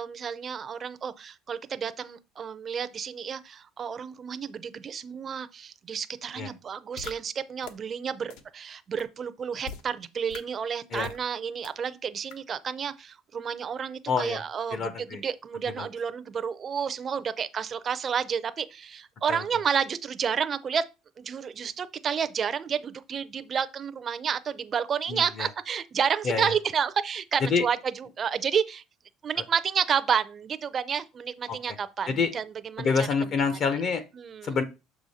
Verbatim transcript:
misalnya orang, oh kalau kita datang, eee, melihat di sini ya, oh orang rumahnya gede-gede semua, di sekitarannya Iya bagus, landscape-nya, belinya ber berpuluh-puluh hektar, dikelilingi oleh iya. tanah ini, apalagi kayak di sini Kak, kan ya rumahnya orang itu Oh kayak, ya, eee, di luar negeri, gede-gede, lebih kemudian, eee, di bagus. luar negeri baru, uh, semua udah kayak kastel-kastel aja, tapi Oke orangnya oke. malah justru jarang aku lihat, juru justru kita lihat jarang dia duduk di di belakang rumahnya atau di balkoninya, Mmm, iya. jarang Iya iya. sekali, kenapa? Karena Jadi cuaca juga jadi e menikmatinya kapan, gitu kan ya, menikmatinya Oke, kapan jadi dan bagaimana cara kebebasan finansial menikmatinya. ini Mhm. seben